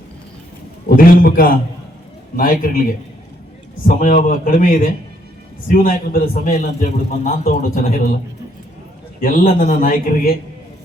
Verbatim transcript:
ಉದಯೋನ್ಮುಖ ನಾಯಕರುಗಳಿಗೆ ಸಮಯ ಕಡಿಮೆ ಇದೆ. ಶಿವ ನಾಯಕರ ಬೇರೆ ಸಮಯ ಇಲ್ಲ ಅಂತ ಹೇಳ್ಬಿಟ್ಟು ನಾನು ತಗೊಂಡು ಚೆನ್ನಾಗಿರಲ್ಲ. ಎಲ್ಲ ನನ್ನ ನಾಯಕರಿಗೆ